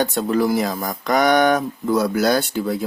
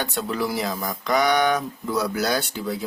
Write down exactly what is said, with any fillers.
sebelumnya, maka dua belas dibagi